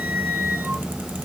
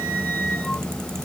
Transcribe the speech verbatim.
(no speech)